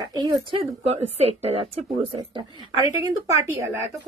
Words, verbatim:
এই হচ্ছে সেটটা যাচ্ছে পুরো সেটটা। আর এটা কিন্তু পাটিয়ালা, এত